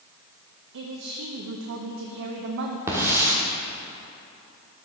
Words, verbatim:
It is she who told me to carry the money.